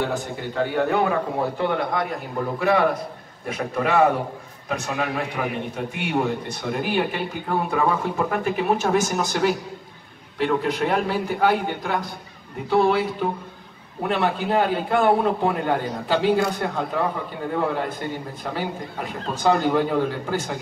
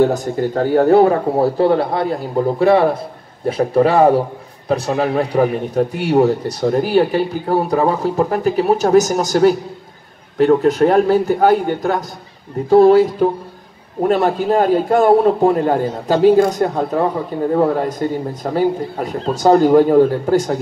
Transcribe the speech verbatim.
de la Secretaría de Obra como de todas las áreas involucradas, de rectorado, personal nuestro administrativo, de tesorería, que ha implicado un trabajo importante que muchas veces no se ve, pero que realmente hay detrás de todo esto una maquinaria y cada uno pone la arena. También gracias al trabajo a quien le debo agradecer inmensamente, al responsable y dueño de la empresa,